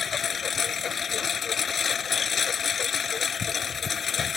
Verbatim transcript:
(no speech)